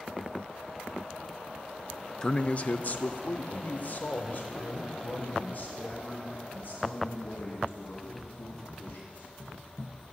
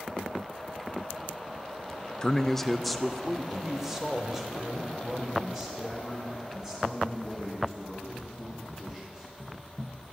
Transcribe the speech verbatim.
Turning his head swiftly, the youth saw his friend running and staggering and stumbling away toward the bushes.